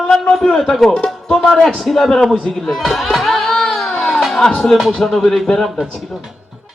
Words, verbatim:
আল্লাহর নবী হয়ে থাকো তোমার এক শিলা বেরাম হয়েছে গেলে আসলে মুসা নবীর এই বেরামটা ছিল না।